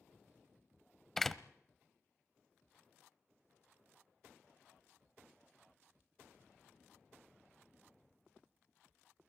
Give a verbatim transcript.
(no speech)